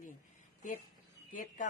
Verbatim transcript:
นี่เจ็ดเจ็ดเก้า